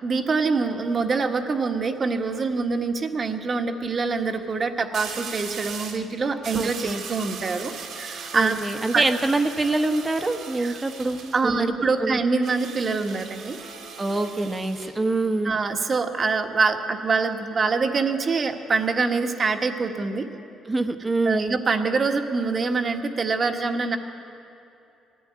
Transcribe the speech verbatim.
దీపావళి ము మొదలవ్వక ముందే కొన్ని రోజుల ముందు నుంచి మా ఇంట్లో ఉండే పిల్లలందరూ కూడా టపాకులు పేల్చడము, వీటిలో ఎంజాయ్ ఓకే. చేస్తూ ఉంటారు. ఆహ్, ఓకే. అంటే ఫస్ట్ ఎంతమంది పిల్లలుంటారు మీ ఇంట్లో ఇప్పుడు ఆ! ఉమ్మడి ఇప్పుడొక కుటుంబం? ఎనిమిది మంది పిల్లలున్నారండి. ఓకే. నైస్. హ్మ్. ఆ! సో, ఆహ్, వాళ్ వాళ్ళ వాళ్ళ దగ్గర నుంచే పండగనేది స్టార్ట్ అయిపోతుంది. ఆహ్, హ్మ్. ఇగ పండుగ రోజు ఉదయం అనంటే తెల్లవారుజామున